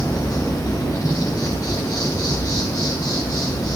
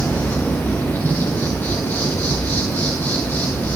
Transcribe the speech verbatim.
(no speech)